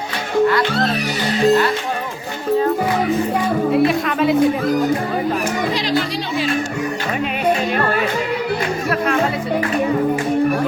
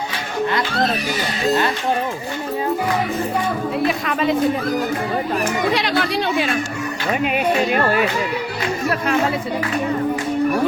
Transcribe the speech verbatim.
खाबाले उठेर गर्दिनु उठेर होइन यसरी हो यसरी यो खाबाले